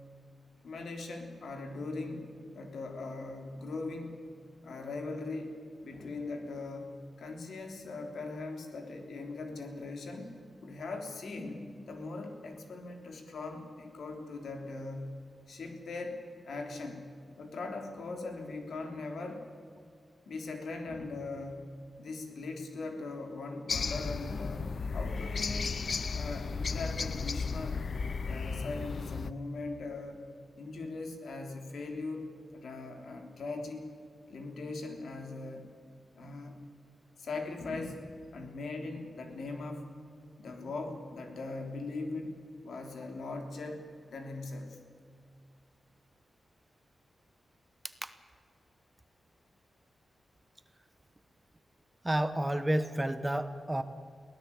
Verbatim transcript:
Humanization are during that uh, uh, growing uh, rivalry between that uh, conscious uh, perhaps that a younger generation would have seen the moral experiment to strong echo to that uh, shift their action. The threat of course and we can never be set trend and uh, this leads to that uh, one wonder and uh, how to teenage uh, interact and Vishma uh, silence is a movement uh, injurious as a failure, that, uh, uh, tragic limitation as a uh, sacrifice and made in the name of the vow that uh, believed was uh, larger than himself. I've always felt the uh,